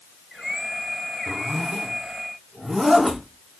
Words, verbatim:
(no speech)